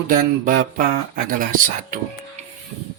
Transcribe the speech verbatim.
dan Bapa adalah satu.